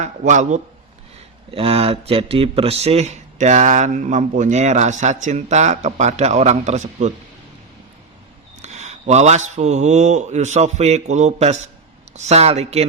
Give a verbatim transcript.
Walwud, ya, jadi bersih dan mempunyai rasa cinta kepada orang tersebut. Wa wasfuhu yusofi kulubas salikin